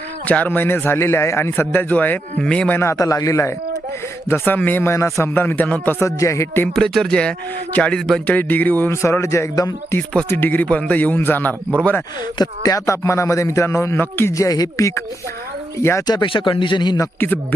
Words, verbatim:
चार महिने झालेले आहे आणि सध्या जो आहे मे महिना आता लागलेला आहे. जसा मे महिना संपणार मित्रांनो तसंच जे आहे टेम्परेचर जे आहे चाळीस पंचेचाळीस डिग्रीवरून सरळ जे एकदम तीस पस्तीस डिग्रीपर्यंत येऊन जाणार, बरोबर आहे. तर त्या तापमानामध्ये मित्रांनो नक्कीच जे आहे हे पीक याच्यापेक्षा कंडिशन ही नक्कीच